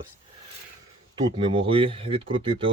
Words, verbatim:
Тут не могли відкрутити